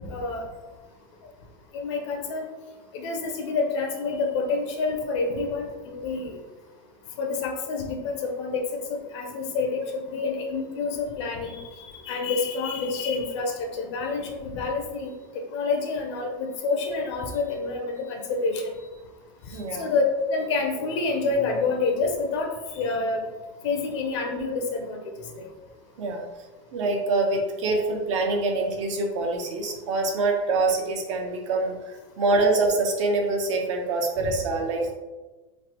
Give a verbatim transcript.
Uh, in my concern, it is the city that transmits the potential for everyone. It may, for the success depends upon the excessive, as you said, it should be an inclusive planning and a strong digital infrastructure. Balance should be balance the technology and all with social and also with environmental consideration. So Yeah. the children can fully enjoy the advantages without uh, facing any undue disadvantages, right? Yeah, like uh, with careful planning and inclusive policies, uh, smart uh, cities can become models of sustainable, safe, and prosperous uh, life.